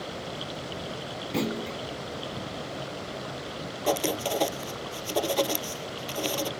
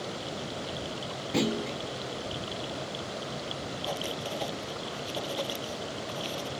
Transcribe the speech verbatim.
(no speech)